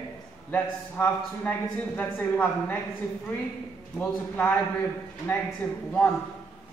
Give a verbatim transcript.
Let's have two negatives. Let's say we have negative three multiplied with negative one.